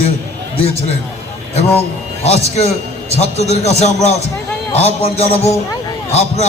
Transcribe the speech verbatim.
দিয়েছিলেন। এবং আজকে ছাত্রদের কাছে আমরা আহ্বান জানাবো, আপনারা